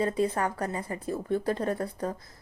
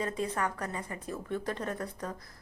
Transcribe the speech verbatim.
तर ते साफ करण्यासाठी उपयुक्त ठरत असतं.